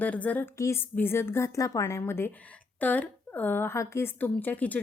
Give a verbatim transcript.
तर जर किस भिजत घातला पाण्यामध्ये तर हा किस तुमच्या खिचडी